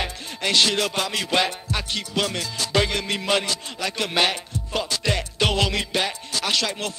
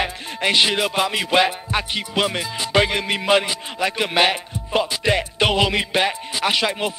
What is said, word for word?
Ain't shit about me whack. I keep bumming, bringing me money like a Mac. Fuck that, don't hold me back. I strike more